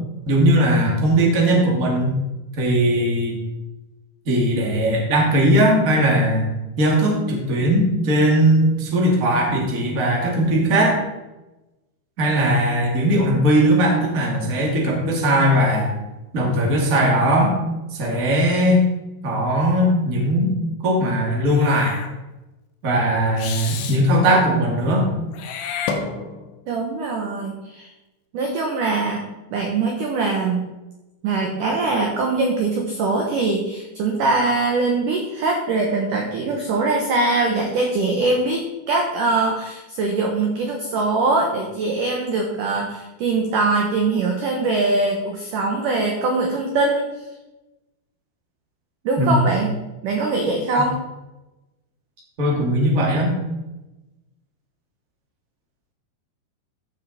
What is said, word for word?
giống như là thông tin cá nhân của mình thì chỉ để đăng ký á, hay là giao thức trực tuyến trên số điện thoại, địa chỉ và các thông tin khác, hay là dữ liệu hành vi nữa bạn, tức là mình sẽ truy cập website và đồng thời website đó sẽ có những code mà lưu lại và những thao tác của mình nữa. Đúng rồi. Nói chung là bạn nói chung là là cái là công dân kỹ thuật số thì chúng ta nên biết hết về nền tảng kỹ thuật số ra sao, dạy cho trẻ em biết cách ờ, sử dụng kỹ thuật số để chị em được ờ, tìm tòi, tìm hiểu thêm về cuộc sống, về công nghệ thông tin, đúng Ừ, không bạn? Bạn có nghĩ vậy không? tôi cũng nghĩ như vậy á.